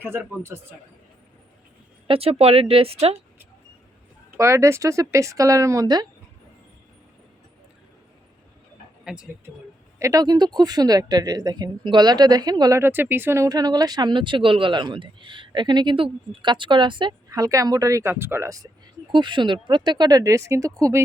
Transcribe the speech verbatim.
হাজার পঞ্চাশ টাকা। আচ্ছা, পরের ড্রেসটা পরের ড্রেসটা হচ্ছে পেস্ট কালারের মধ্যে। আচ্ছা, দেখতে পারো, এটাও কিন্তু খুব সুন্দর একটা ড্রেস। দেখেন গলাটা, দেখেন গলাটা হচ্ছে পিছনে উঠানো গলা, সামনে হচ্ছে গোল গলার মধ্যে। এখানে কিন্তু কাজ করা আছে, হালকা এমব্রয়ডারি কাজ করা আছে, খুব সুন্দর। প্রত্যেকটা ড্রেস কিন্তু খুবই